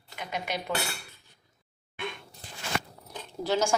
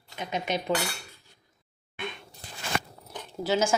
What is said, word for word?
కాకరకాయ పొడి, జొన్న